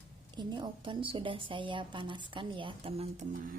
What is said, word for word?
Ini oven sudah saya panaskan ya teman-teman.